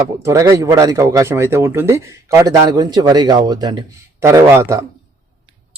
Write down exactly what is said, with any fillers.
త్వరగా ఇవ్వడానికి అవకాశం అయితే ఉంటుంది. కాబట్టి దాని గురించి వరి కావద్దండి. తర్వాత